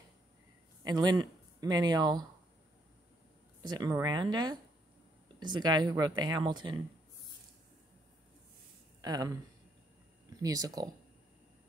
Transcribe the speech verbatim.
And Lin-Manuel, is it Miranda? Is the guy who wrote the Hamilton um, musical.